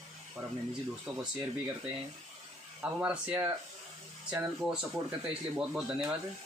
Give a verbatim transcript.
और अपने निजी दोस्तों को शेयर भी करते हैं। आप हमारा शेयर चैनल को सपोर्ट करते हैं, इसलिए बहुत बहुत धन्यवाद।